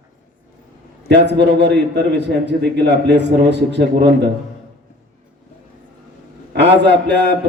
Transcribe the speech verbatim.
त्याचबरोबर इतर विषयांचे देखील आपले सर्व शिक्षक वृंद आज आपल्या